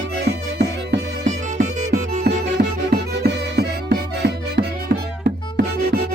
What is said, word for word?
(no speech)